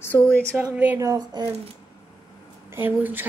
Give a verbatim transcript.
So, jetzt machen wir noch, ähm, äh, wo ist ein Scheiß?